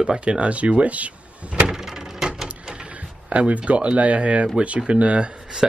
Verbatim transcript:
put back in as you wish. And we've got a layer here which you can uh, set